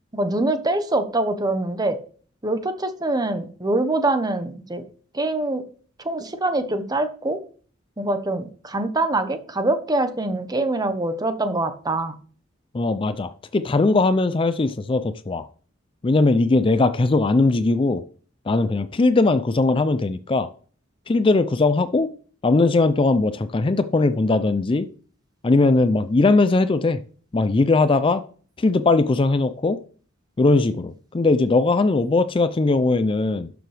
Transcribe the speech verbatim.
뭔가 눈을 뗄 수 없다고 들었는데 롤토체스는 롤보다는 이제 게임 총 시간이 좀 짧고 뭔가 좀 간단하게 가볍게 할 수 있는 게임이라고 들었던 것 같다. 어, 맞아. 특히 다른 거 하면서 할 수 있어서 더 좋아. 왜냐면 이게 내가 계속 안 움직이고 나는 그냥 필드만 구성을 하면 되니까 필드를 구성하고 남는 시간 동안 뭐 잠깐 핸드폰을 본다든지 아니면은 막 일하면서 해도 돼. 막 일을 하다가 필드 빨리 구성해놓고 이런 식으로. 근데 이제 너가 하는 오버워치 같은 경우에는